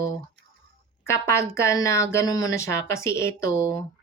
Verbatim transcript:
kapag ka na gano'n mo na siya, kasi ito